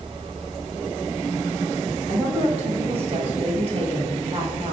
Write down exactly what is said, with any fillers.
A number of tourist steps may be taken to track down